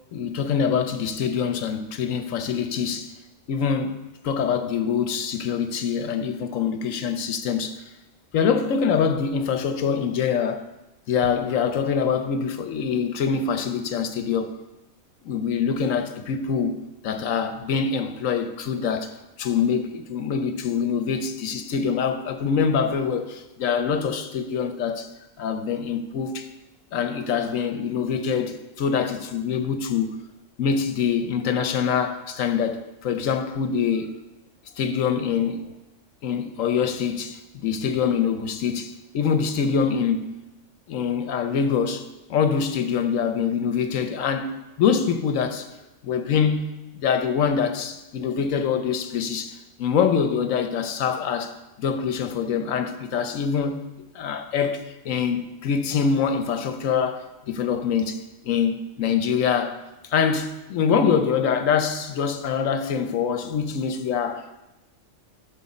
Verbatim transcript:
You're talking about the stadiums and training facilities, even talk about the roads, security, and even communication systems. We are not talking about the infrastructure in general. They are, we are talking about maybe for a training facility and stadium. We'll be looking at the people that are being employed through that to make to maybe to renovate this stadium. I, I can remember very well there are a lot of stadiums that have been improved and it has been renovated so that it will be able to meet the international standard. For example, the stadium in in Oyo State, the stadium in Ogun State, even the stadium in in uh, Lagos, all those stadiums they have been renovated, and those people that were paying, they are the one that innovated all those places. In one way or the other, it has served as job creation for them, and it has even uh, helped in creating more infrastructural development in Nigeria. And in one way or the other, that's just another thing for us, which means we are